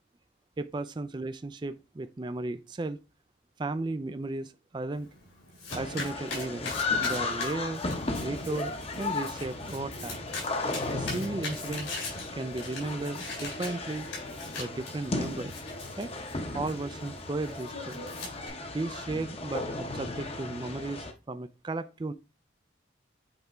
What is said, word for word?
A person's relationship with memory itself. Family memories aren't isolated events, they are layered, retold, and reshaped over time. A single incident can be remembered differently by different members, yet all versions coexist. These shared but subjective memories from a collective